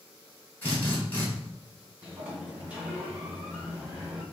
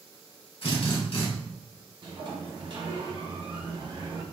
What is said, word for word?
(no speech)